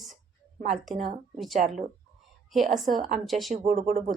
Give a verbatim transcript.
मालतीनं विचारलं. हे असं आमच्याशी गोड गोड बोल